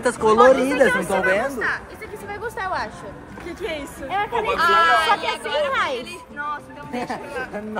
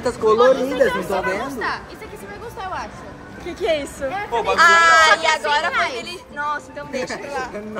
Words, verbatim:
Essas coloridas, não tô vendo? Isso aqui você vai gostar, eu acho. O que, que é isso? É, Pô, ah, só que agora quando ele... Nossa, então deixa lá.